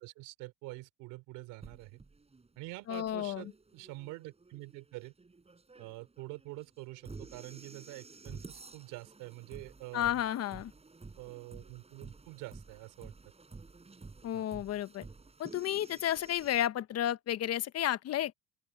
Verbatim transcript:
तसे step wise पुढे-पुढे जाणार आहे. आणि ह्या पाच वर्षात हो. शंभर टक्के मी ते करेन. अ, थोडं-थोडंच करू शकतो कारण की त्याचा एक्सपेन्सेस खूप जास्त आहे. म्हणजे अ, हां, हां, हां. अ, म्हणजे खूप जास्त आहे असं वाटतं. हां. हो, बरोबर. मग तुम्ही त्याचं असं काही वेळापत्रक वगैरे असं काही आखलंय?